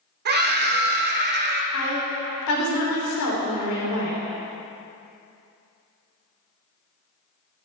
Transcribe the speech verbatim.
I I was not myself when I ran away.